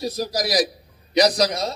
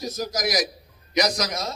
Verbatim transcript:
सहकार्य आहेत या सगळ्या